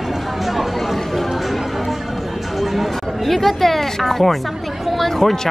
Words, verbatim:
You got the uh, corn. something corn. Corn chop.